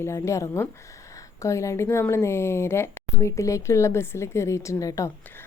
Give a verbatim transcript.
കൊയിലാണ്ടി ഇറങ്ങും. കൊയിലാണ്ടിയിൽ നിന്ന് നമ്മൾ നേരെ വീട്ടിലേക്കുള്ള ബസ്സിൽ കയറിയിട്ടുണ്ട് കേട്ടോ.